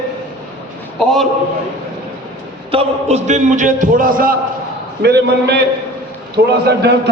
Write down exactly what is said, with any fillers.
और तब उस दिन मुझे थोड़ा सा मेरे मन में थोड़ा सा डर था।